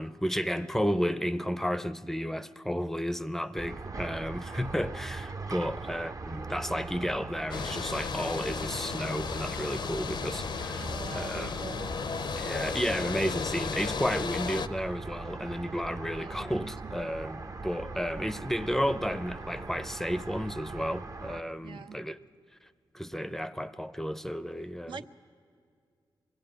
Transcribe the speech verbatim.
which again, probably in comparison to the U S, probably isn't that big. Um, but uh, that's like you get up there and it's just like all it is is snow, and that's really cool because uh, yeah, yeah, amazing scene. It's quite windy up there as well, and then you go out really cold. Um, but um, it's they're all like, like quite safe ones as well. Um, yeah. Like because they, they are quite popular, so they uh, like.